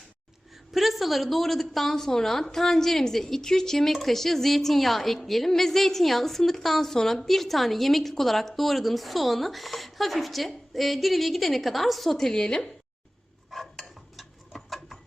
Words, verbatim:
Pırasaları doğradıktan sonra tenceremize iki üç yemek kaşığı zeytinyağı ekleyelim ve zeytinyağı ısındıktan sonra bir tane yemeklik olarak doğradığımız soğanı hafifçe e, diriliğe gidene kadar soteleyelim.